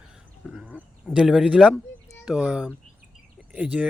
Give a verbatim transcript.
Delivery দিলাম। তো এই যে